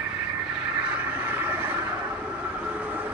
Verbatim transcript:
(no speech)